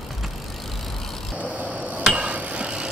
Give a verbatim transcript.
(no speech)